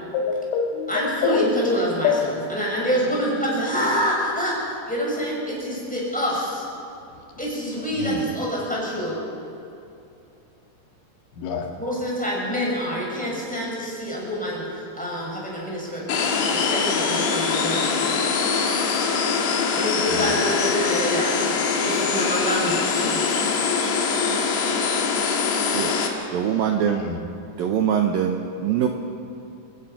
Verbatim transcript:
I'm fully in control of myself. And, I, and there's women who come and say, ah, ah. You know what I'm saying? It is the us. It is we that is out of control. Right. Most of the time, men are. You can't stand to see a woman um, having a minister. The woman them, the woman them, nope.